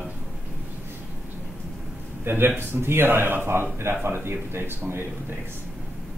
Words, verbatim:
Den representerar i alla fall, i det här fallet, e-Hypotheks gånger e-Hypotheks.